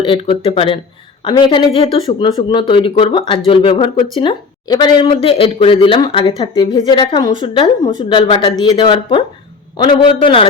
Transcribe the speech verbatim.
Add করতে পারেন। আমি এখানে যেহেতু শুকনো শুকনো তৈরি করব আর জল ব্যবহার করছি না। এবার এর মধ্যে এড করে দিলাম আগে থাকতে ভেজে রাখা মসুর ডাল। মসুর ডাল বাটা দিয়ে দেওয়ার পর অনবরত নাড়া